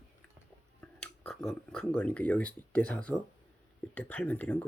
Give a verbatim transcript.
큰 거, 큰 거니까 여기서 이때 사서 이때 팔면 되는 거.